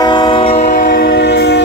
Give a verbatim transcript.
(no speech)